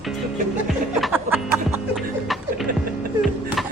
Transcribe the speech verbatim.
(no speech)